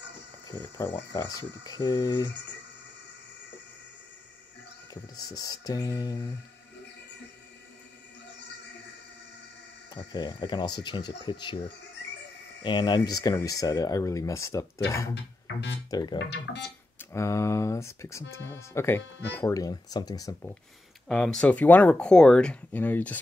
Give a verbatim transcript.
Okay, probably want faster decay. Give it a sustain. Okay, I can also change the pitch here. And I'm just going to reset it. I really messed up the... There you go. Uh, let's pick something else. Okay, an accordion, something simple. Um, so if you want to record, you know, you just